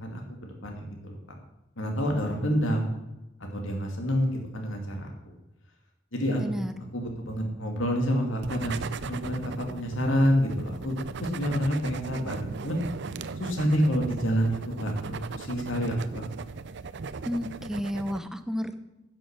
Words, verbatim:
kan aku ke depannya gitu loh, Kak. Mana tahu ada orang dendam atau dia nggak seneng gitu kan dengan cara aku. Jadi aku Benar. aku butuh banget ngobrol nih sama Kakak dan semoga Kakak punya saran gitu loh. Aku aku sebenarnya orangnya pengen sabar, cuman susah nih kalau di jalan itu, Kak. Pusing sekali aku, Kak. Oke, wah aku ngerti